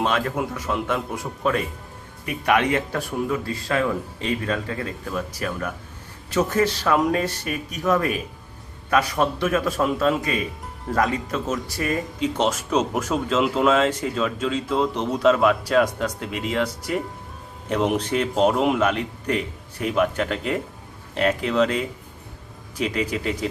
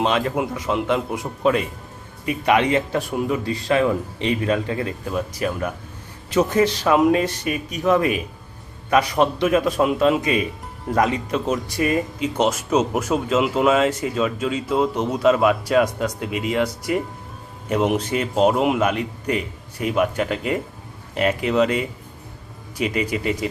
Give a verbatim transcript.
মা যখন তার সন্তান প্রসব করে ঠিক তারই একটা সুন্দর দৃশ্যায়ন এই বিড়ালটাকে দেখতে পাচ্ছি আমরা। চোখের সামনে সে কীভাবে তার সদ্যজাত সন্তানকে লালিত করছে, কি কষ্ট, প্রসব যন্ত্রণায় সে জর্জরিত, তবু তার বাচ্চা আস্তে আস্তে বেরিয়ে আসছে এবং সে পরম লালিত্যে সেই বাচ্চাটাকে একেবারে চেটে চেটে চেটে